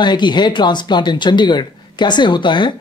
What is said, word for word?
है कि hair transplant इन चंडीगढ़ कैसे होता है।